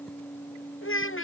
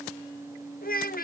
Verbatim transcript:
Mama.